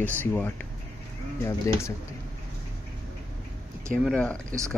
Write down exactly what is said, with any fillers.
अस्सी वाट ये आप देख सकते हैं। कैमरा इसका